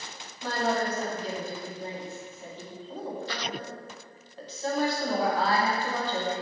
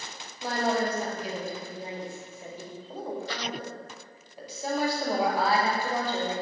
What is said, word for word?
My mother does not give good grades, said he. Oh, so much the more I have to watch over.